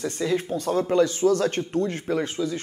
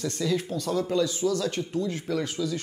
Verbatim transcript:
Você ser responsável pelas suas atitudes, pelas suas